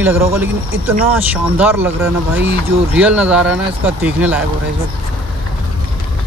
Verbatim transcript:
लग रहा होगा, लेकिन इतना शानदार लग रहा है ना भाई, जो रियल नज़ारा है ना इसका देखने लायक हो रहा है इस वक्त।